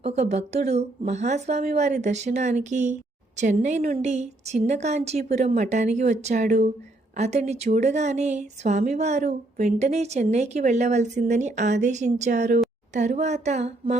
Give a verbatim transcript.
ఒక భక్తుడు మహాస్వామి వారి దర్శనానికి చెన్నై నుండి చిన్న కాంచీపురం మఠానికి వచ్చాడు. అతన్ని చూడగానే స్వామివారు వెంటనే చెన్నైకి వెళ్ళవలసిందని ఆదేశించారు. తరువాత మా